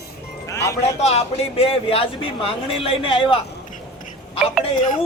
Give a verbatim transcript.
આપણે તો આપણી બે વ્યાજબી માંગણી લઈને આવ્યા. આપણે એવું